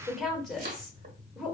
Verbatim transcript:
The Countess?